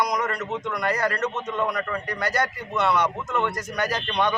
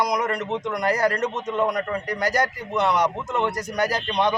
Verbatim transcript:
గ్రామంలో రెండు బూతులు ఉన్నాయి. ఆ రెండు బూతుల్లో ఉన్నటువంటి మెజార్టీ బూతులో వచ్చేసి మెజార్టీ మాకు